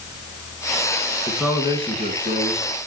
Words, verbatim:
Consolidation just goes